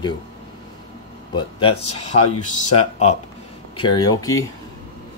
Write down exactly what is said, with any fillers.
do. But that's how you set up karaoke